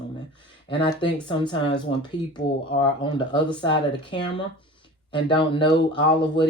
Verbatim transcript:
And I think sometimes when people are on the other side of the camera and don't know all of what